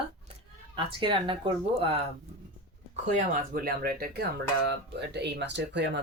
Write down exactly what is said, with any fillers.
আজকে রান্না করব খোয়া মাছ বলে আমরা এটাকে আমরা এটা এই মাছটাকে খোয়া মাছ